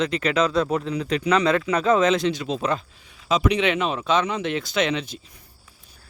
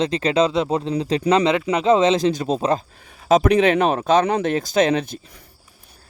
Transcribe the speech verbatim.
தட்டி கெட்டாரத்தை போட்டு நின்று திட்டினா மிரட்டினாக்கா வேலை செஞ்சுட்டு போகிறா அப்படிங்கிற எண்ணம் வரும். காரணம் அந்த எக்ஸ்ட்ரா எனர்ஜி.